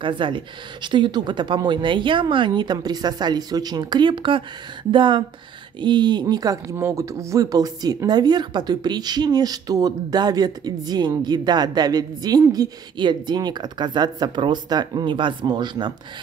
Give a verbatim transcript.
сказали, что YouTube это помойная яма, они там присосались очень крепко, да, и никак не могут выползти наверх по той причине, что давят деньги. Да, давят деньги, и от денег отказаться просто невозможно.